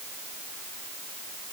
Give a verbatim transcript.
(no speech)